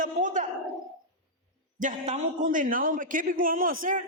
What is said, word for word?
puta. Ya estamos condenados, ¿qué pico vamos a hacer?